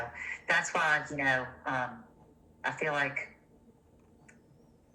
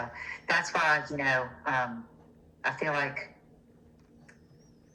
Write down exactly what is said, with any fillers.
that's why, you know, um, I feel like